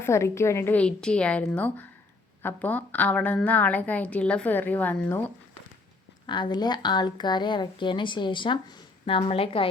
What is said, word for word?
Ferric വേണ്ടിയിട്ട് wait ചെയ്യായിരുന്നു. അപ്പോൾ അവിടെ നിന്ന് ആളെ കയറ്റിയുള്ള ഫെറി വന്നു. അതിൽ ആൾക്കാരെ ഇറക്കിയതിന് ശേഷം നമ്മളെ കയറ്റി